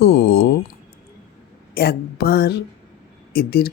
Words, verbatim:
তো একবার এদের